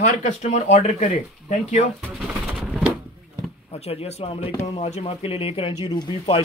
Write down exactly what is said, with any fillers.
हर customer order करे। Thank you. अच्छा जी, अस्सलाम वालेकुम। आज हम आपके लिए लेकर आए जी रूबी फाइव